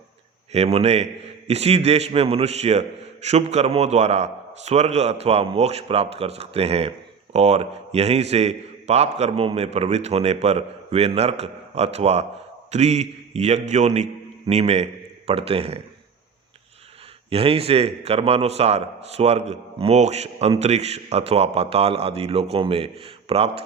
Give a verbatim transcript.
हे मुने, इसी देश में मनुष्य शुभ कर्मों द्वारा स्वर्ग अथवा मोक्ष प्राप्त कर सकते हैं और यहीं से पाप कर्मों में प्रवृत्त होने पर वे नरक अथवा त्रियज्ञोनि में पड़ते हैं। यहीं से कर्मानुसार स्वर्ग, मोक्ष, अंतरिक्ष अथवा पाताल आदि लोकों में प्राप्त